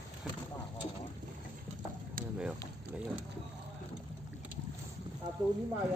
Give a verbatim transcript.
没有，没有。啊，都你妈呀！